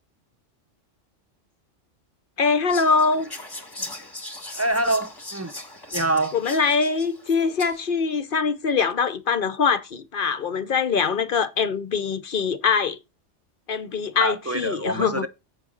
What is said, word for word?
哎，Hello，哎，Hello，嗯，你好。我们来接下去上一次聊到一半的话题吧。我们在聊那个 M B T I、啊，对的，我们是 M B T I。